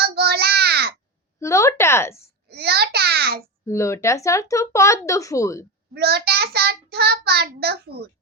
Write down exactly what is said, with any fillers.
গোলাপ। Lotus. Lotus. Lotus অর্থ পদ্ম ফুল। লোটাস অর্থ পদ্ম ফুল।